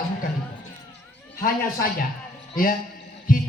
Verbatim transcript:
Hanya saja ya, kita